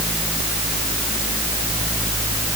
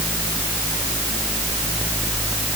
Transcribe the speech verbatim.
(no speech)